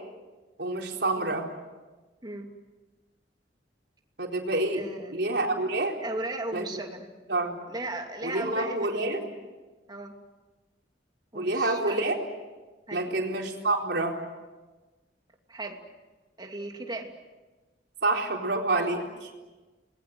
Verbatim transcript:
ومش سمراء. مم. فتبقى ايه؟ آه، ليها اوراق أوراق ومش لكن مش شجرة. شجرة، لها لها وليها أوراق غلاف. التانيين. اه وليها ومش غلاف أيوه. لكن مش سمراء. حلو. الكتاب. صح، برافو عليك.